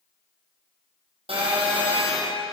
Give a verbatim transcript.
(no speech)